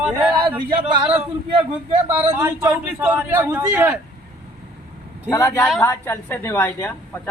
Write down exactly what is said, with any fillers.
भैया बारह सौ रुपया घुस गए, बारह सौ चौबीस सौ रुपया घुसी है। चला जाए भाई, चल से दिवाई दिया।